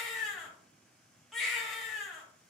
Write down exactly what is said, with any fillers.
(no speech)